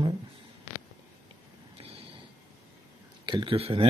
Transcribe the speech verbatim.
Quelques fenêtres.